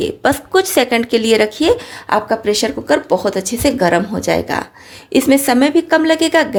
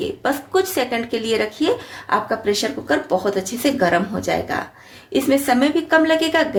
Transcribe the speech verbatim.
बस कुछ सेकंड के लिए रखिए, आपका प्रेशर कुकर बहुत अच्छे से गर्म हो जाएगा। इसमें समय भी कम लगेगा,